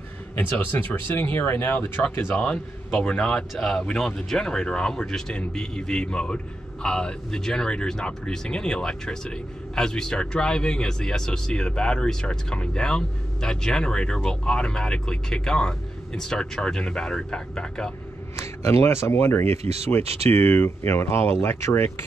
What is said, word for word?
And so since we're sitting here right now, the truck is on, but we're not, uh, we don't have the generator on, we're just in B E V mode. Uh, the generator is not producing any electricity. As we start driving, as the S O C of the battery starts coming down, that generator will automatically kick on and start charging the battery pack back up. Unless, I'm wondering, if you switch to, you know, an all electric